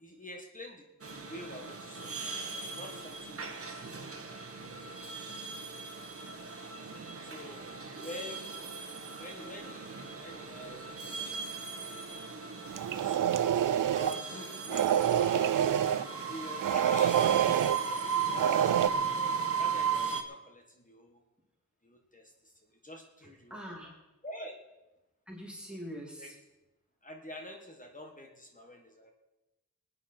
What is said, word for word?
He, he explained the way we are going to solve. Not something. So when when when not collecting the whole the whole test this thing. It just threw the whole thing. Ah, are you serious? Like, and the announcers that don't beg this man when it's like